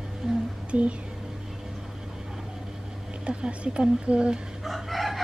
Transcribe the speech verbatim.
nanti kita kasihkan ke